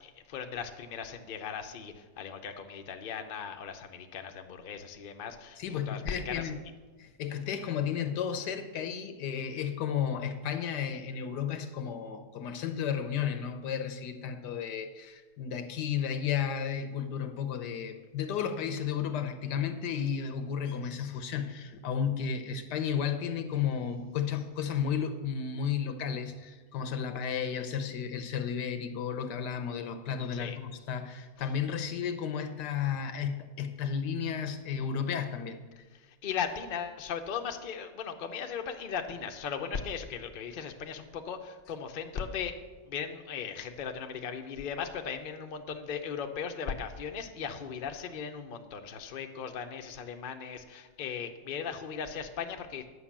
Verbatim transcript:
fueron de las primeras en llegar así, al igual que la comida italiana o las americanas de hamburguesas y demás, Sí, pues sobre todo que las ustedes mexicanas. tienen, es que ustedes como tienen todo cerca ahí, eh, es como España eh, en Europa es como, como el centro de reuniones, ¿no? Puede recibir tanto de, de aquí, de allá, de cultura, un poco de, de todos los países de Europa prácticamente y ocurre como esa fusión. Aunque España igual tiene como cocha- cosas muy, lo- muy locales, como son la paella, el cerdo, el cerdo ibérico, lo que hablábamos de los platos de la Sí. costa, también recibe como esta, esta- estas líneas eh, europeas también. Y latinas, sobre todo más que, bueno, comidas europeas y latinas. O sea, lo bueno es que eso, que lo que dices, España es un poco como centro de... Vienen eh, gente de Latinoamérica a vivir y demás, pero también vienen un montón de europeos de vacaciones y a jubilarse vienen un montón. O sea, suecos, daneses, alemanes, eh, vienen a jubilarse a España porque